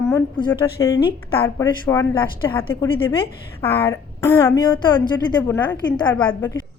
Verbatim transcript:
ব্রাহ্মণ পুজোটা সেরে নিক, তারপরে সোয়ান লাস্টে হাতে করি দেবে। আর আমিও তো অঞ্জলি দেবো না, কিন্তু আর বাদ বাকি